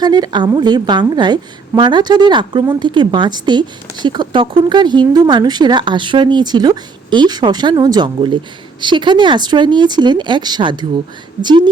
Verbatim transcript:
খানের আমলে বাংলায় মারাঠাদের আক্রমণ থেকে বাঁচতে তখনকার হিন্দু মানুষেরা আশ্রয় নিয়েছিল এই শ্মশান ও জঙ্গলে। সেখানে আশ্রয় নিয়েছিলেন এক সাধু, যিনি